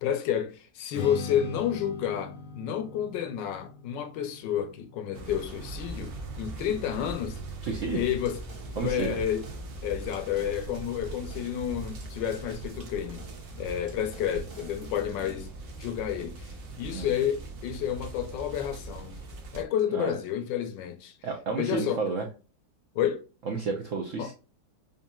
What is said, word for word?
Prescreve. Se você não julgar, não condenar uma pessoa que cometeu suicídio em trinta anos, suicídio? E você, é, é, é, exato, é como, é como se ele não tivesse mais feito o crime. É, prescreve, você não pode mais julgar ele. Isso é, isso é uma total aberração. É coisa do é. Brasil, infelizmente. É, é homicídio que tu falou, né? Oi? Homicídio que tu falou, suicídio.